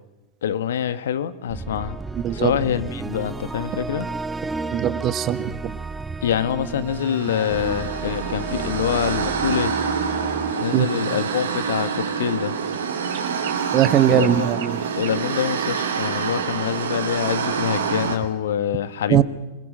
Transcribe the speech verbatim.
الأغنية حلوة هسمعها، بالظبط. سواء هي لمين بقى، انت فاهم الفكرة. بالظبط، ده الصح. يعني هو مثلا نزل آه، في- كان في اللي هو الكوليد، نزل الألبوم بتاع كوكتيل ده. ده كان جامد يعني. الألبوم ده مفشخ، يعني اللي هو كان منزل بقى اللي هي عزة مهجانة وحريم